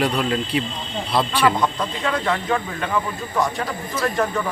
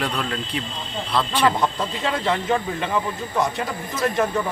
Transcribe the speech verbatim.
ধরলেন কি ভাবছেন? ভাবতার দিকে একটা যানজট বেলডাঙ্গা পর্যন্ত আছে, একটা ভিতরের যানজট